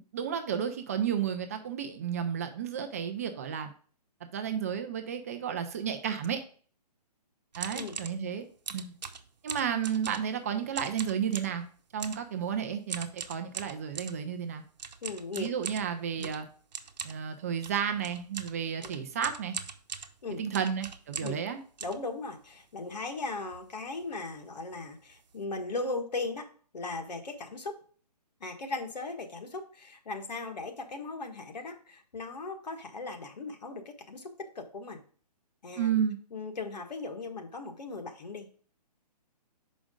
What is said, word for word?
Đúng là, kiểu, đôi khi có nhiều người người ta cũng bị nhầm lẫn giữa cái việc, gọi là, đặt ra ranh giới với cái cái, gọi là, sự nhạy cảm ấy. Đấy, Ừm. kiểu như thế. Ừm. Nhưng mà bạn thấy là có những cái loại ranh giới như thế nào? Trong các cái mối quan hệ ấy thì nó sẽ có những cái loại giới ranh giới như thế nào? Ừm, Ví nhiều. dụ như là về, ờ, ờ, thời gian này, về thể xác này, về Ừm. tinh thần này, kiểu, kiểu Ừm, đấy á. đúng, đúng rồi. Mình thấy, ơ, cái mà, gọi là, mình luôn ưu tiên đó là về cái cảm xúc, à, cái ranh giới về cảm xúc, làm sao để cho cái mối quan hệ đó đó, nó có thể là đảm bảo được cái cảm xúc tích cực của mình. À, Ừm. ừm, trường hợp ví dụ như mình có một cái người bạn đi